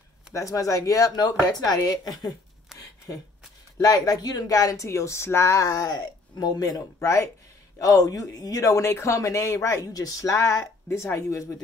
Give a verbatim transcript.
That's somebody's like, yep, nope, that's not it. like, like you done got into your slide momentum, right? Oh, you, you know, when they come and they ain't right, you just slide. This is how you is with